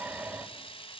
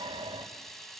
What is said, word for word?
(no speech)